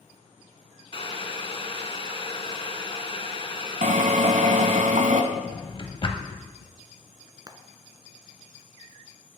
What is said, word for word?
(no speech)